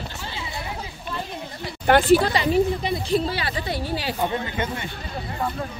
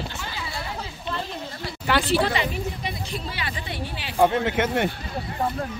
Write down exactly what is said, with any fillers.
Càng xí có tại mình chứ cái này kinh mới à cái này nè. À bên mày kết mày.